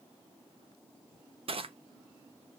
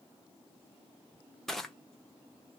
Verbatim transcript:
(no speech)